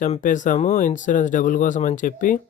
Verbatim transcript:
చంపేసాము insurance డబ్బుల కోసం అని చెప్పి